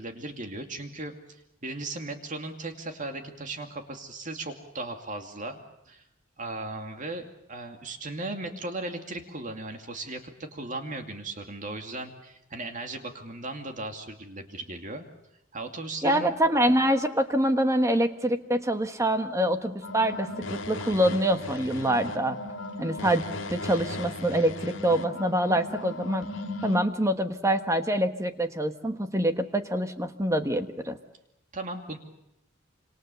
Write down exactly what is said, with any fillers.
geliyor. Çünkü birincisi metronun tek seferdeki taşıma kapasitesi çok daha fazla. Aa, ve e, üstüne metrolar elektrik kullanıyor. Hani fosil yakıt da kullanmıyor günün sonunda. O yüzden hani enerji bakımından da daha sürdürülebilir geliyor. Ha, Ya otobüslerin evet, hem enerji bakımından hani elektrikle çalışan e, otobüsler de sıklıkla kullanılıyor son yıllarda. Hani sadece çalışmasının elektrikli olmasına bağlarsak o zaman tamam, tüm otobüsler sadece elektrikle çalışsın, fosil yakıtla çalışmasın da diyebiliriz. tamam bu